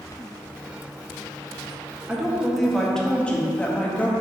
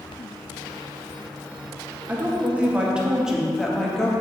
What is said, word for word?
I don't believe I told you that my government